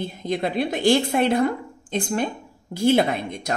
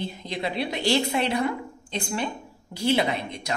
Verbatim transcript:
ये कर रही हूँ। तो एक साइड हम इसमें घी लगाएंगे।